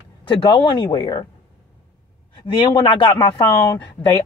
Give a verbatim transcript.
to go anywhere. Then when I got my phone, they